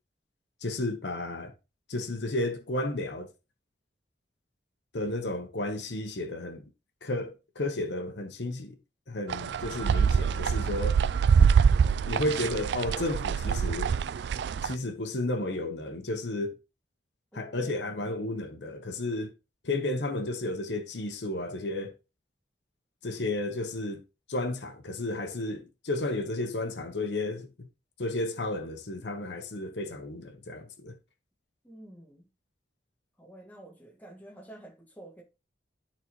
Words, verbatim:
就是把就是这些官僚的那种关系写得很科科写的很清晰，很就是明显，就是说你会觉得哦，政府其实其实不是那么有能，就是还而且还蛮无能的，可是偏偏他们就是有这些技术啊，这些这些就是专长，可是还是就算有这些专长，做一些做一些超人的事，他们还是非常无能这样子。嗯，好喂，那我觉得感觉好像还不错，可以